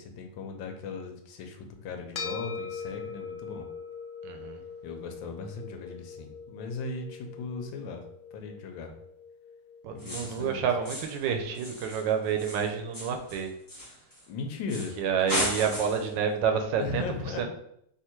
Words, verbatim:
Você tem como dar aquelas que você chuta o cara de volta, insecto, é muito bom. Uhum. Eu gostava bastante de jogar de Lee Sin. Mas aí, tipo, sei lá, parei de jogar. O Nunu eu achava muito divertido, que eu jogava ele mais de Nunu A P. Mentira. E aí a bola de neve dava setenta por cento.